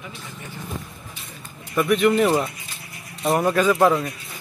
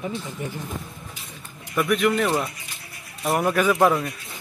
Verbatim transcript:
तब भी जूम नहीं हुआ। अब हम लोग कैसे पार होंगे?